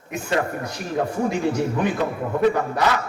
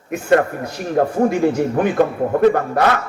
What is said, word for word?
ইসরাফিল সিংহা ফু দিলে যে ভূমিকম্প হবে বান্দা